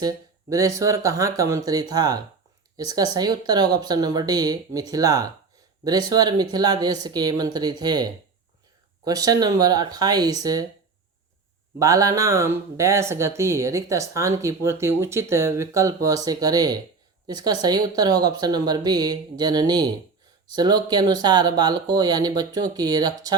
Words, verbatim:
बिरेश्वर कहाँ का मंत्री था? इसका सही उत्तर होगा option number D, Mithila. बिरेश्वर Mithila देश के मंत्री थे। क्वेश्चन नंबर अट्ठाईस, बालानाम डैश गति रिक्त स्थान की पूर्ति उचित विकल्प से करे। इसका सही उत्तर होगा ऑप्शन नंबर बी, जननी। श्लोक के अनुसार बालकों यानी बच्चों की रक्षा